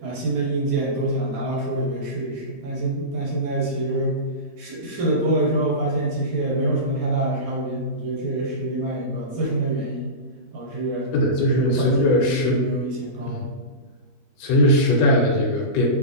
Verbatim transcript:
啊，新的硬件都想拿到手里面试一试，但现但现在其实试试的多了之后，发现其实也没有什么太大的差别。我觉得这也是另外一个自身的原因，导致是的，就是随着时，没有以前高。嗯，随着时代的这个变